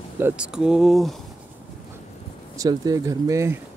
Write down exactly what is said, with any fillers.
Let's go, चलते हैं घर में।